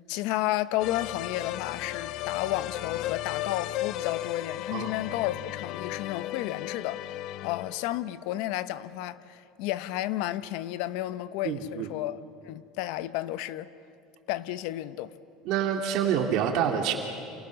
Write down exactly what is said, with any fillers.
其他高端行业的话是打网球和打高尔夫比较多一点，他们这边高尔夫场地是那种会员制的，呃，相比国内来讲的话，也还蛮便宜的，没有那么贵，所以说，嗯，大家一般都是干这些运动。那像那种比较大的球，